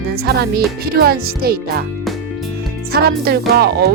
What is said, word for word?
사람이 필요한 시대이다. 사람들과 어울리는